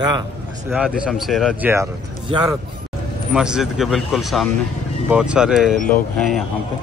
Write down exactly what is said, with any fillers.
शमशेरा ज़ियारत ज़ियारत मस्जिद के बिल्कुल सामने बहुत सारे लोग हैं यहाँ पे।